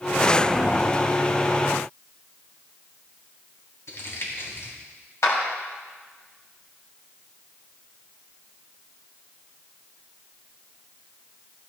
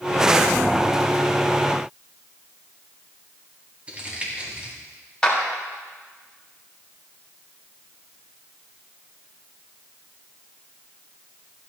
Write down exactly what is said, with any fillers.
(no speech)